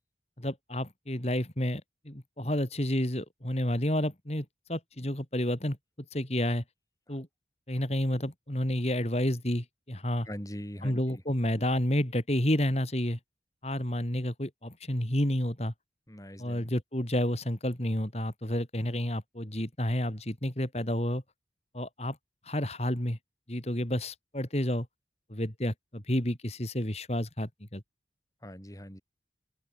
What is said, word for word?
मतलब आपकी लाइफ में एक बहुत अच्छी चीज़ होने वाली है और अपने सब चीज़ों का परिवर्तन खुद से किया है। तो कहीं न कहीं मतलब उन्होंने ये एडवाइस दी कि हाँ, हाँ जी, हाँ हम लोगों जी। को मैदान में डटे ही रहना चाहिए। हार मानने का कोई ऑप्शन ही नहीं होता नाइस और दैट। जो टूट जाए वो संकल्प नहीं होता। तो फिर कहीं न कहीं आपको जीतना है, आप जीतने के लिए पैदा हुए हो और आप हर हाल में जीतोगे। बस पढ़ते जाओ, विद्या कभी भी किसी से विश्वासघात नहीं करती। हाँ जी, हाँ जी।